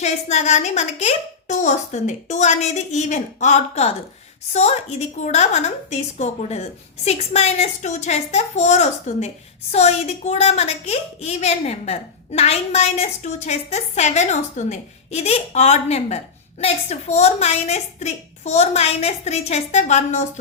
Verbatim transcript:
చేసినా కానీ మనకి టూ వస్తుంది. టూ అనేది ఈవెన్, ఆడ్ కాదు. సో ఇది కూడా మనం తీసుకోకూడదు. సిక్స్ మైనస్ టూ చేస్తే ఫోర్ వస్తుంది. సో ఇది కూడా మనకి even number. Nine minus two చేస్తే సెవెన్ వస్తుంది. ఇది odd number. Next four minus three four minus three చేస్తే వన్ వస్తుంది.